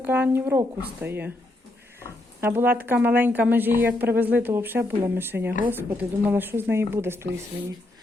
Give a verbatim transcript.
Ані в року стає. А була така маленька, ми ж її як привезли, то взагалі була мишеня. Господи, думала, що з неї буде з тої свині.